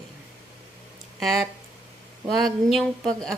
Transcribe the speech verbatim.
At huwag niyong pag